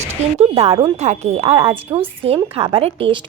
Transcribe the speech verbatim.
কিন্তু দারুণ থাকে। আর আজকেও সেম খাবারের টেস্ট